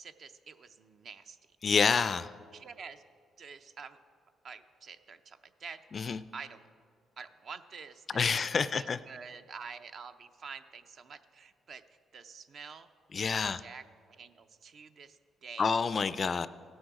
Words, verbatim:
said this, it was nasty. Yeah. She has this, um, I sit there and tell my dad, Mhm. "I don't I don't want this. This is not good. I I'll be fine, thanks so much." But the smell of Yeah. Jack Daniels to this day Oh my god.